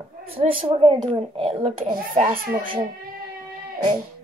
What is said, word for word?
So this is what we're going to do, and look in fast motion. Ready?